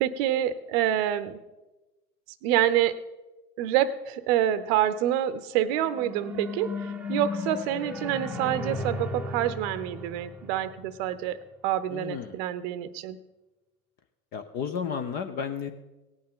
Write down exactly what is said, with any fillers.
Peki, emm, s yani, rap, eee, tarzını seviyor muydun peki? Yoksa senin için, hani, sadece Sagopa Kajmer miydi mi? Belki de sadece abinden Hımm. etkilendiğin için. Ya, o zamanlar ben net